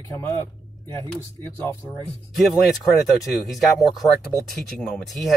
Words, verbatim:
come up, yeah, he was it was off to the races. Give Lance credit though too. He's got more correctable teaching moments. He has